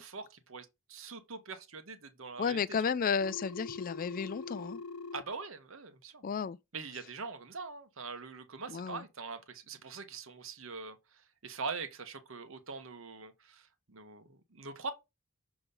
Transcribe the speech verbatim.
fort qu'il pourrait s'auto-persuader d'être dans la Ouais, mais réalité, quand tu vois? même, heu, ça veut dire qu'il a rêvé longtemps, hein. Ah bah, ouais, ouais, ouais, bien sûr. Waouh! Mais il y a des gens comme ça, hein. Enfin, le le coma, c'est Waouh! pareil, tu as l'impress c'est pour ça qu'ils sont aussi, heu, effarés et que ça choque, heu, autant nos nos nos proies.